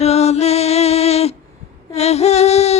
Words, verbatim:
চলে